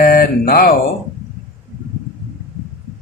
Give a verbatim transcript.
And now